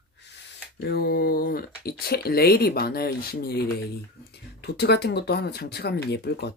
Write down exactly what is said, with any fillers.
그리고 이 체, 레일이 많아요. 이십 밀리미터 레일이. 도트 같은 것도 하나 장착하면 예쁠 것 같아요.